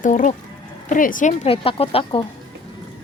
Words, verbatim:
turok. Pero siyempre takot ako.